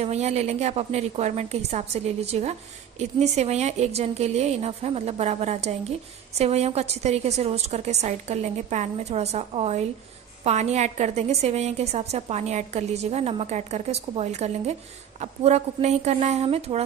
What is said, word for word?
सेवइयाँ ले लेंगे, आप अपने रिक्वायरमेंट के हिसाब से ले लीजिएगा। इतनी सेवइयाँ एक जन के लिए इनफ है, मतलब बराबर आ जाएंगी। सेवइयों को अच्छी तरीके से रोस्ट करके साइड कर लेंगे। पैन में थोड़ा सा ऑयल, पानी ऐड कर देंगे। सेवइयों के हिसाब से आप पानी ऐड कर लीजिएगा। नमक ऐड करके इसको बॉईल कर लेंगे। अब पूरा कुक नहीं करना है हमें, थोड़ा